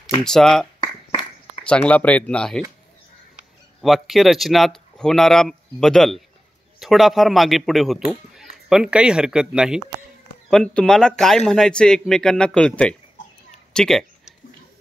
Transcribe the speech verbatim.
तुमचा चांगला प्रयत्न आहे। वाक्यरचनात होणारा बदल थोडाफार मागे पुढे होतो, पण काही हरकत नाही। पण तुम्हाला काय म्हणायचं एकमेकांना कळतंय, ठीक आहे।